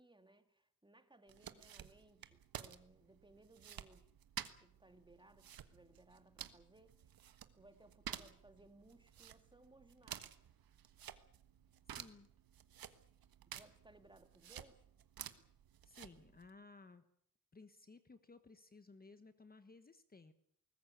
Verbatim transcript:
né? Na academia, geralmente, é, dependendo do que está liberado, se estiver liberada para fazer, tu vai ter a oportunidade de fazer musculação ou ginástica. Sim. Pode estar liberada por dois? Sim. A princípio, o que eu preciso mesmo é tomar resistência.